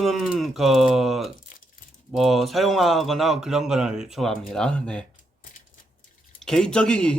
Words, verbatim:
좀 그 뭐 사용하거나 그런 걸 좋아합니다. 네. 개인적인